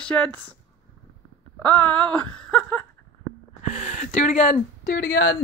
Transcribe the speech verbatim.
shit. Oh. Do it again. Do it again.